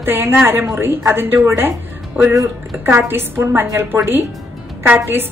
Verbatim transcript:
തേങ്ങ അരമുറി, അതിന്റെ കൂടെ ഒരു കാ ടീസ്പൂൺ മഞ്ഞൾപ്പൊടി, കാ ടീസ്പൂൺ